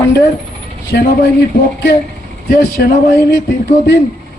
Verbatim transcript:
সেনাবাহিনীর পক্ষে যে সেনাবাহিনী দীর্ঘদিন